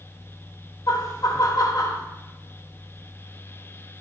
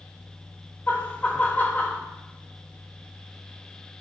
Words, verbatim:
(no speech)